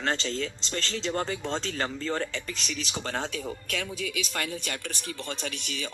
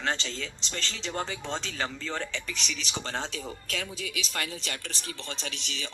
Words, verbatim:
करना चाहिए, स्पेशली जब आप एक बहुत ही लंबी और एपिक सीरीज को बनाते हो। खैर मुझे इस फाइनल चैप्टर्स की बहुत सारी चीजें